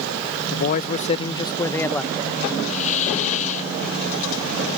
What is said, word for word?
The boys were sitting just where they had left it.